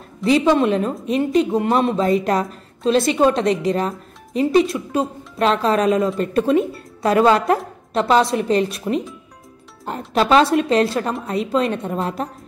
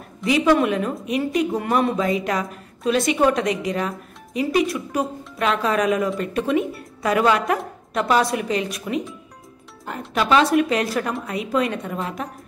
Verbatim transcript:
దీపములను ఇంటి గుమ్మము బయట, తులసికోట దగ్గర, ఇంటి చుట్టూ ప్రాకారాలలో పెట్టుకుని తరువాత టపాసులు పేల్చుకుని టపాసులు పేల్చడం అయిపోయిన తర్వాత